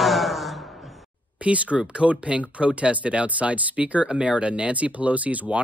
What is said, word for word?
Peace group Code Pink protested outside Speaker Emerita Nancy Pelosi's Washington